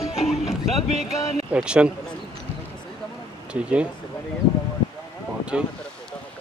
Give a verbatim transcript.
Action. ठीक है, okay.